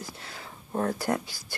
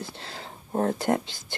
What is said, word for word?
or attempts to